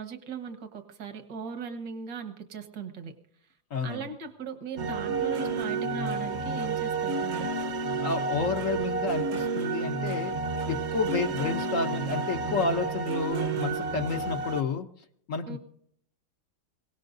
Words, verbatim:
ప్రాజెక్ట్‌లో మనకు ఒక్కొక్కసారి ఓవర్‌వెల్మింగ్‌గా అనిపిచ్చేస్తుంటది. అవునండి. అలాంటప్పుడు మీరు దాంట్లో నుంచి బయటకి రావడానికి ఏం చేస్తుంటారు? ఆ ఓవర్‌వెల్మింగ్‌గా అనిపిస్తుంది అంటే, ఎక్కువ బ్రెయిన్ బ్రెయిన్ స్టార్మింగ్ అంటే ఎక్కువ ఆలోచనలు మనసుకు కమ్మేసినప్పుడు మనకు హ్మ్.